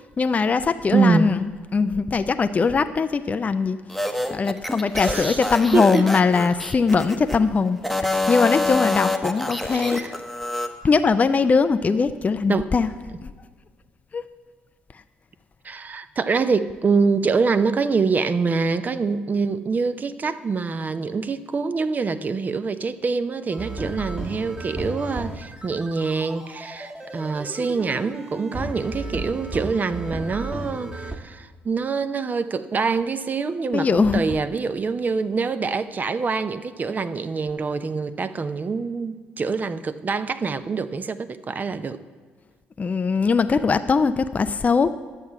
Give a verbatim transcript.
Nhưng mà ra sách chữa ừ. lành. Ừ, này chắc là chữa rách đó chứ chữa lành gì. Gọi là không phải trà sữa cho tâm hồn mà là xuyên bẩn cho tâm hồn. Nhưng mà nói chung là đọc cũng ok. Nhất là với mấy đứa mà kiểu ghét chữa lành đầu tao. Thật ra thì um, chữa lành nó có nhiều dạng mà có như, như cái cách mà những cái cuốn giống như là kiểu hiểu về trái tim á, thì nó chữa lành theo kiểu uh, nhẹ nhàng, uh, suy ngẫm. Cũng có những cái kiểu chữa lành mà nó nó nó hơi cực đoan tí xíu, nhưng mà cũng tùy à. Ví dụ giống như nếu đã trải qua những cái chữa lành nhẹ nhàng rồi thì người ta cần những chữa lành cực đoan cách nào cũng được, miễn sao có kết quả là được. Ừ, nhưng mà kết quả tốt hay kết quả xấu?